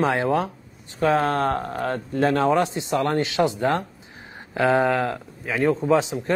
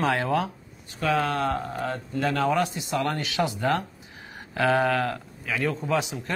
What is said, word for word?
مایەوە لە ناوەڕاستی ساڵانی شەزدا یعنی وەکو باسم کرد